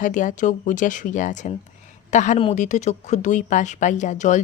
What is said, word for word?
দিয়া চোখ বুজিয়া শুইয়া আছেন। তাহার মুদিত চক্ষু দুই পাশ পাইয়া জল